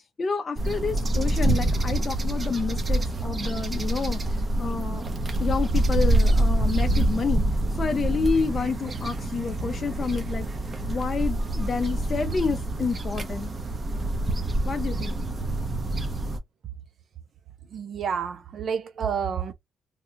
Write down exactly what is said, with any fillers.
You know, after this question, like I talk about the mistakes of the, you know, uh, young people uh, make with money. So I really want to ask you a question from it, like why then saving is important. What do you think? Yeah, like um